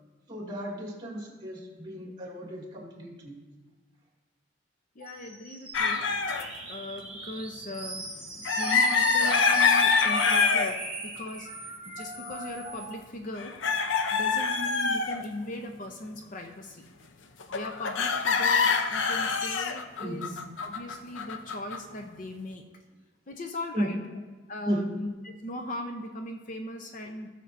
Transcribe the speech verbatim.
So that distance is being eroded completely. Yeah, I agree with you. Uh, because uh, many people feel entitled because just because you're a public figure doesn't mean you can invade a person's privacy. Their public figure, you can say, is obviously the choice that they make, which is all right. Mhm. Um, there's no harm in becoming famous and